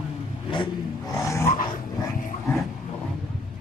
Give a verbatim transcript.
(no speech)